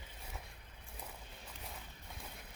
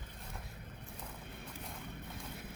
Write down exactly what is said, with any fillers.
(no speech)